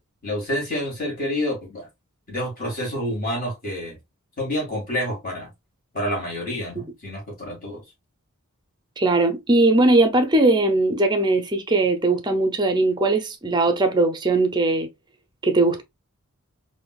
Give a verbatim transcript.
La ausencia de un ser querido, pues, bueno, de esos procesos humanos que son bien complejos para, para la mayoría, ¿no? Si no es que para todos. Claro. Y bueno, y aparte de, mm, ya que me decís que te gusta mucho Darín, ¿cuál es la otra producción que, que te gusta?